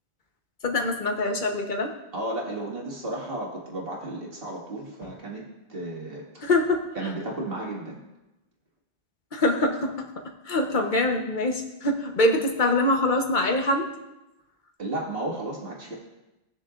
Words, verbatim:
تصدق أنا ما سمعتهاش قبل كده؟ اه لا، الاغنيه دي الصراحه كنت ببعتها للاكس على طول، فكانت آه، كانت بتاكل معاها جدا. طب جامد ماشي. بقيت بتستخدمها خلاص مع أي حد؟ لا، ما هو خلاص ما عادش